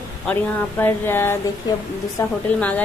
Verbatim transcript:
और यहाँ पर देखिए दूसरा होटल में आ गए